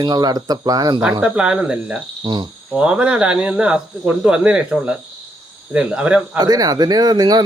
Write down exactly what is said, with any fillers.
നിങ്ങളുടെ അടുത്ത പ്ലാൻ എന്താണ്? അടുത്ത പ്ലാൻ എന്നല്ല, ഓമന ഡാനിൽ നിന്ന് കൊണ്ടുവന്നതിന് ശേഷമുള്ള ഇതേ ഉള്ളൂ. അവരെ അതിന് അതിന് നിങ്ങൾ